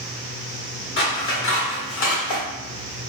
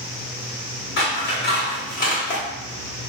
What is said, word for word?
(no speech)